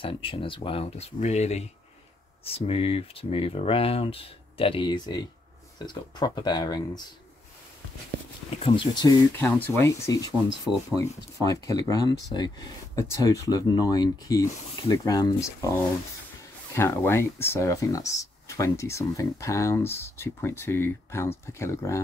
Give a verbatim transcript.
tension as well, just really smooth to move around, dead easy. So it's got proper bearings. It comes with two counterweights, each one's four point five kilograms, so a total of nine ki kilograms of counterweight, so I think that's twenty something pounds, two point two pounds per kilogram.